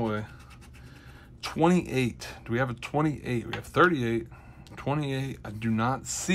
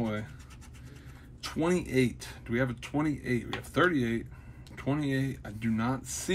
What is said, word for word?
Way. twenty-eight. Do we have a twenty-eight? We have thirty-eight. twenty-eight. I do not see.